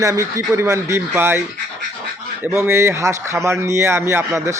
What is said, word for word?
আমি কি পরিমাণ ডিম পাই এবং এই হাঁস খামার নিয়ে আমি আপনাদের